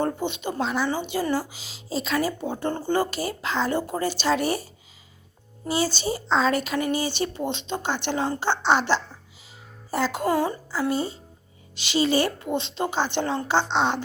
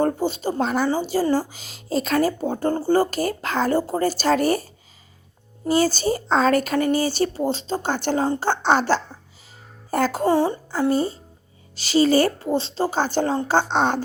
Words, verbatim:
পটল পোস্ত বানানোর জন্য এখানে পটলগুলোকে ভালো করে ছাড়িয়ে নিয়েছি আর এখানে নিয়েছি পোস্ত, কাঁচা লঙ্কা, আদা। এখন আমি শিলে পোস্ত, কাঁচা লঙ্কা, আদা